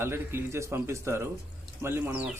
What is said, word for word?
Already clean చేసి పంపిస్తారు. మళ్ళీ మనం